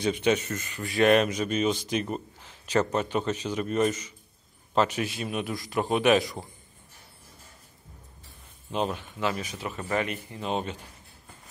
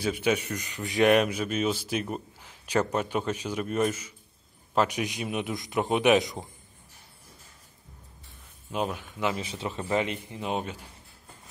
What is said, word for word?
Że też już wziąłem, żeby ją ostygło. Ciepła trochę się zrobiła, już patrzę zimno, to już trochę odeszło. Dobra, dam jeszcze trochę beli i na obiad.